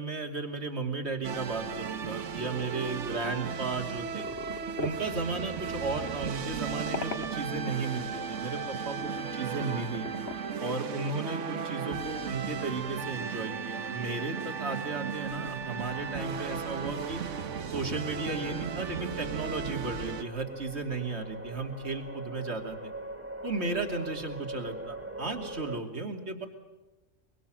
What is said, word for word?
मैं अगर मेरे मम्मी डैडी का बात करूँगा या मेरे ग्रैंडपा जो थे, उनका ज़माना कुछ और था। उनके ज़माने में कुछ चीज़ें नहीं मिलती थी। मेरे पापा को कुछ चीज़ें मिली और उन्होंने कुछ चीज़ों को उनके तरीके से एंजॉय किया। मेरे तक आते आते है ना, हमारे टाइम पे ऐसा हुआ कि सोशल मीडिया ये नहीं था, लेकिन टेक्नोलॉजी बढ़ रही थी, हर चीज़ें नहीं आ रही थी, हम खेल कूद में ज़्यादा थे। तो मेरा जनरेशन कुछ अलग था। आज जो लोग हैं उनके पास